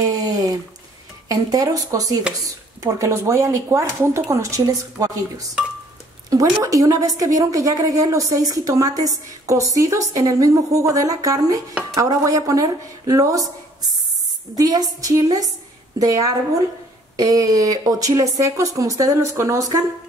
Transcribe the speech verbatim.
eh, enteros cocidos, porque los voy a licuar junto con los chiles guajillos. Bueno, y una vez que vieron que ya agregué los seis jitomates cocidos en el mismo jugo de la carne, ahora voy a poner los diez chiles de árbol eh, o chiles secos, como ustedes los conozcan.